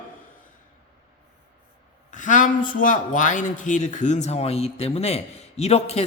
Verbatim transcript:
함수와 y는 k를 그은 상황이기 때문에 이렇게